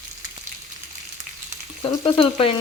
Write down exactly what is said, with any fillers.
ಸ್ವಲ್ಪ ಸ್ವಲ್ಪ ಎಣ್ಣೆ